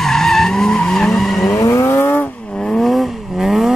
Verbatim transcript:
(no speech)